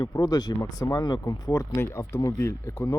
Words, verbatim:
У продажі максимально комфортний автомобіль.